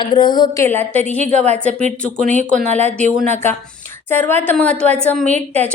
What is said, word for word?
आग्रह केला तरीही गव्हाचं पीठ चुकूनही कोणाला देऊ नका. सर्वात महत्त्वाचं, मीठ त्याच्या